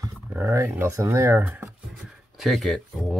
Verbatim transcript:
All right, nothing there. Ticket